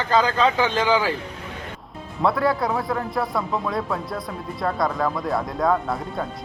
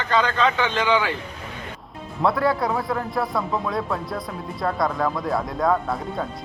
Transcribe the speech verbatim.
कार्यकाळ ठरलेला राहील. मात्र या कर्मचाऱ्यांच्या संपामुळे पंचायत समितीच्या कार्यालयामध्ये आलेल्या नागरिकांची